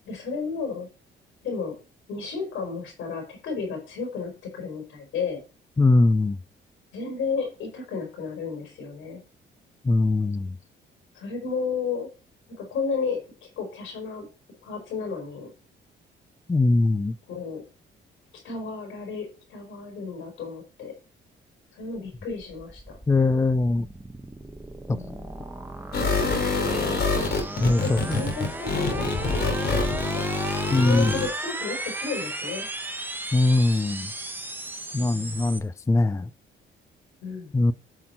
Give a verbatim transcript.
で、それも、でも、にしゅうかんもしたら手首が強くなってくるみたいで、うん。全然痛くなくなるんですよね。うん。それも、なんかこんなに結構華奢なパーツなのに、うん。こう、鍛わられ、鍛わるんだと思って、それもびっくりしました。えー、あ、えーそうそうそう。うそれん。で強くなってくるんですね。うん。なん、なんですね。うん。うん